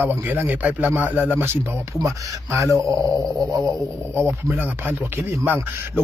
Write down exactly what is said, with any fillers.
wangena ngepipe lama lamasimba waphuma ngalo waphumela ngaphandle wakhela imanga